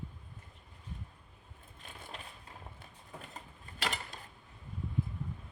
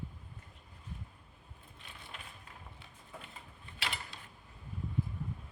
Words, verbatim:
(no speech)